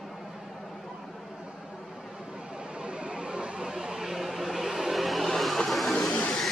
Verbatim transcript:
(no speech)